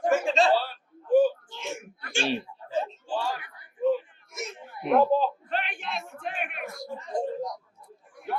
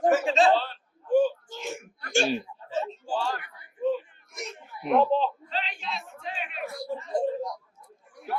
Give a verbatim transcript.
Mm. Mm.